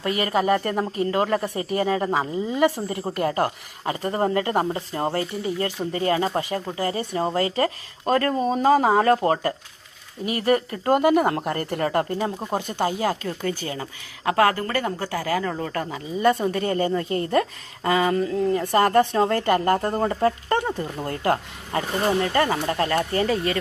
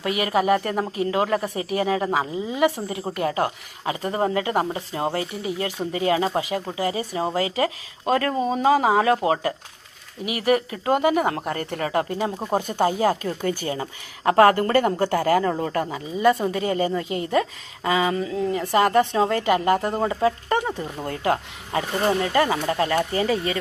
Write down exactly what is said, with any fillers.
അപ്പോൾ ഈ ഒരു കല്ലാത്തിയെ നമുക്ക് ഇൻഡോറിലൊക്കെ സെറ്റ് ചെയ്യാനായിട്ട് നല്ല സുന്ദരിക്കുട്ടിയാട്ടോ. അടുത്തത് വന്നിട്ട് നമ്മുടെ സ്നോ വൈറ്റിൻ്റെ ഈ ഒരു സുന്ദരിയാണ്. പക്ഷേ കൂട്ടുകാരെ, സ്നോ വൈറ്റ് ഒരു മൂന്നോ നാലോ പോട്ട് ഇനി ഇത് കിട്ടുമോ തന്നെ നമുക്കറിയത്തില്ല കേട്ടോ. പിന്നെ നമുക്ക് കുറച്ച് തയ്യാക്കി വെക്കുകയും ചെയ്യണം. അപ്പോൾ അതും കൂടി നമുക്ക് തരാനുള്ളൂ കേട്ടോ. നല്ല സുന്ദരിയല്ലേ എന്ന് നോക്കിയാൽ. ഇത് സാധാ സ്നോ വൈറ്റ് അല്ലാത്തത് കൊണ്ട് പെട്ടെന്ന് തീർന്നു പോയി കേട്ടോ. അടുത്തത് വന്നിട്ട് നമ്മുടെ കലാത്തിയൻ്റെ ഈ ഒരു